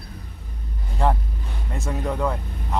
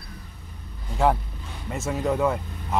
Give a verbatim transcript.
你看，没声音对不对？好。